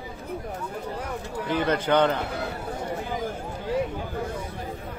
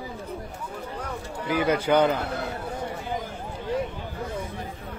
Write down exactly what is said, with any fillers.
Prima c'era.